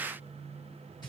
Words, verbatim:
(no speech)